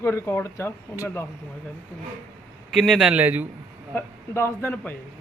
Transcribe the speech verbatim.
ਕੋਈ ਰਿਕਾਰਡ 'ਚ ਉਹ ਮੈਂ ਦੱਸ ਦੂੰਗਾ। ਕਿੰਨੇ ਦਿਨ ਲੈ ਜੂ? ਦਸ ਦਿਨ ਪਏ।